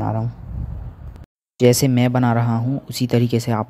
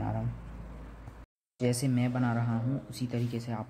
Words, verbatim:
बना रहा हूँ। जैसे मैं बना रहा हूँ उसी तरीके से आप